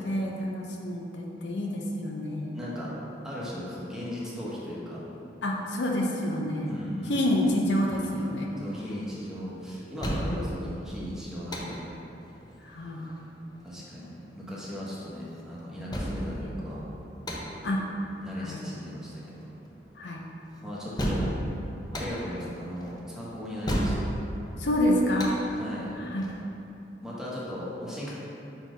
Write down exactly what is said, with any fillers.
で楽しんでっていいですよね。なんかある種の現実逃避というか。あ、そうですよね、うん、非日常ですよね。そう、非日常。今のは非日常なんで、はあ、確かに昔はちょっとね、あの田舎住んでたというか慣れ親しんでましたけど、はい、まあちょっとありがとうございます。あの参考になりました。そうですか。はい、またちょっとおしん